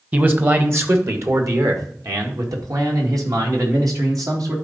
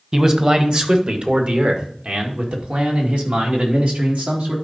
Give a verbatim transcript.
He was gliding swiftly toward the earth, and with the plan in his mind of administering some sort